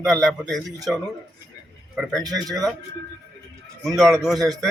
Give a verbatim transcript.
లేకపోతే ఎందుకు ఇచ్చావు నువ్వు? మరి పెన్షన్ ఇచ్చు కదా, ముందు వాళ్ళు దోసేస్తే